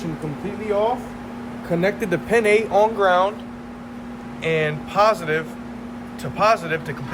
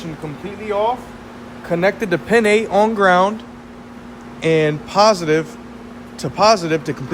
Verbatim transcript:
completely off, connected to pin eight on ground, and positive to positive to complete